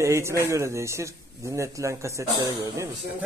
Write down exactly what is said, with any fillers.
Eğitime göre değişir, dinletilen kasetlere göre değil mi işte?